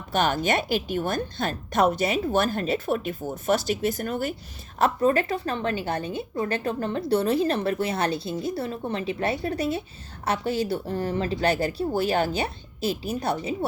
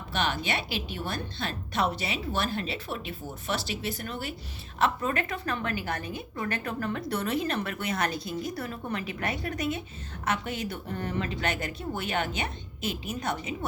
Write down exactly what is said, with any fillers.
आपका आ गया eighty one thousand one hundred forty four. First equation हो गई। अब प्रोडक्ट ऑफ नंबर निकालेंगे। प्रोडक्ट ऑफ नंबर दोनों ही नंबर को यहाँ लिखेंगे, दोनों को मल्टीप्लाई कर देंगे, आपका ये दो मल्टीप्लाई करके वही आ गया एटीन थाउजेंड